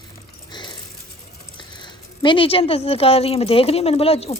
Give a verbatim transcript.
मैं नीचे इंतजार कर रही हूँ, मैं देख रही हूँ, मैंने बोला